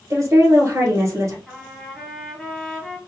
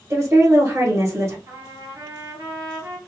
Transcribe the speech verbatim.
There was very little heartiness in the t-